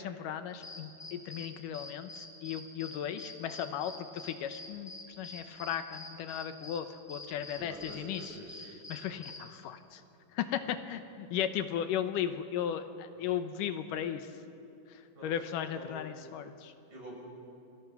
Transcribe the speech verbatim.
temporadas e termina incrivelmente, e o dois começa mal porque tu ficas, hum, a personagem é fraca, não tem nada a ver com o outro, o outro já era B dez desde o início, mas depois é tão forte. E é tipo, eu livo, eu, eu vivo para isso, para ver personagens a tornarem-se fortes. Eu vou